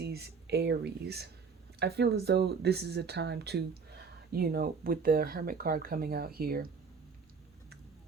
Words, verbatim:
These Aries, I feel as though this is a time to, you know, with the Hermit card coming out here,